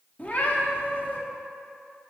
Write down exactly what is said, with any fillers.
(no speech)